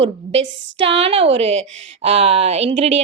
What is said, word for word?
ஒரு பெஸ்ட்டான ஒரு இன்க்ரீடியன்ட்